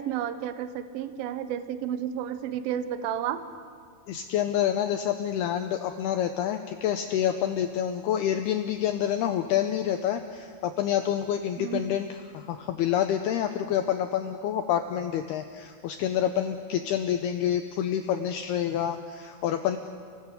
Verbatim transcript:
इसमें और क्या कर सकते हैं, क्या है, जैसे कि मुझे थोड़ी सी डिटेल्स बताओ आप। इसके अंदर है ना, जैसे अपनी लैंड अपना रहता है, ठीक है, स्टे अपन देते हैं उनको। एयरबीएनबी के अंदर है ना, होटल नहीं रहता है। अपन या तो उनको एक इंडिपेंडेंट विला देते हैं, या फिर कोई अपन अपन को अपार्टमेंट देते हैं। उसके अंदर अपन किचन दे देंगे, फुल्ली फर्निश्ड रहेगा। और अपन